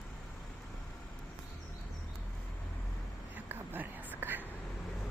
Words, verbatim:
Яка березка.